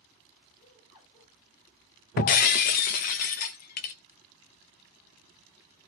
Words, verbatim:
(no speech)